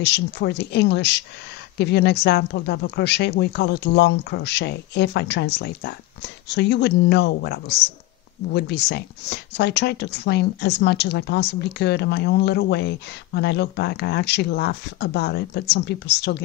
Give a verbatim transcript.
For the English, give you an example, double crochet, we call it long crochet, if I translate that. So you would know what I was would be saying. So I tried to explain as much as I possibly could in my own little way. When I look back, I actually laugh about it, but some people still get